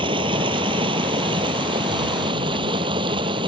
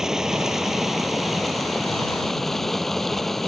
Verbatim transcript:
(no speech)